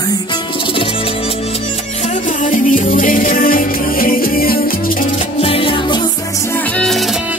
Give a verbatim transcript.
How about if you and I